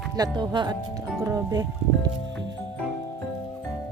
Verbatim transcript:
Latoha at Grobe.